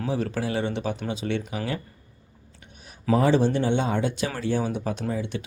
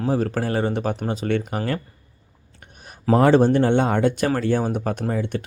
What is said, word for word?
நம்ம விற்பனையாளர் வந்து பார்த்தோம்னா சொல்லியிருக்காங்க. மாடு வந்து நல்லா அடைச்ச மடியாக வந்து பார்த்தோம்னா எடுத்துகிட்டு